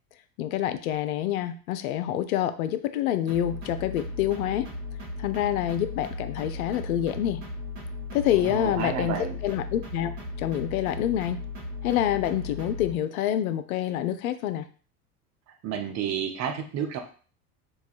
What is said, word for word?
Những cái loại trà này nha, nó sẽ hỗ trợ và giúp ích rất là nhiều cho cái việc tiêu hóa. Thành ra là giúp bạn cảm thấy khá là thư giãn nè. Thế thì Ồ, á, hay bạn là đang thích vậy. cái loại nước nào trong những cái loại nước này? Hay là bạn chỉ muốn tìm hiểu thêm về một cái loại nước khác thôi nè? Mình thì khá thích nước trong